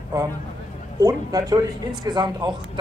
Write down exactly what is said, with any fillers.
Ähm, und natürlich insgesamt auch